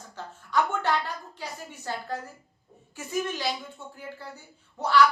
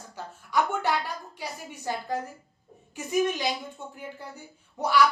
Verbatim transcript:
सकता। अब वो डाटा को कैसे भी सेट कर दे, किसी भी लैंग्वेज को क्रिएट कर दे, वो आप